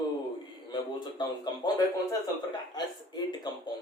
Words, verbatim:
तो मैं बोल सकता हूँ कंपाउंड है कौन सा, सल्फर का एस एट कंपाउंड।